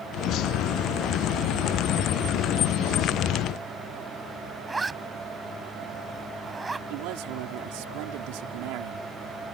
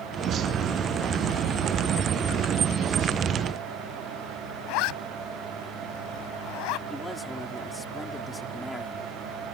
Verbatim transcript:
He was, however, a splendid disciplinarian.